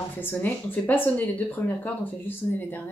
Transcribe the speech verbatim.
On fait sonner, on fait pas sonner les deux premières cordes, on fait juste sonner les dernières.